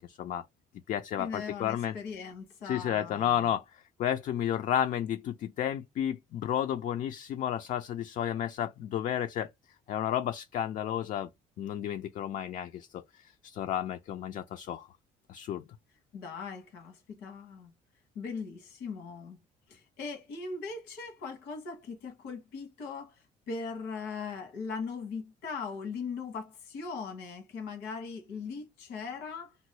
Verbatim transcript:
Insomma, ti piaceva Quindi aveva particolarmen sì, sì, hai detto: un'esperienza "No, no, questo è il miglior ramen di tutti i tempi, brodo buonissimo, la salsa di soia messa a dovere", cioè è una roba scandalosa, non dimenticherò mai neanche 'sto 'sto ramen che ho mangiato a Soho, assurdo. Dai, caspita, bellissimo. E invece qualcosa che ti ha colpito per eh, la novità o l'innovazione che magari lì c'era,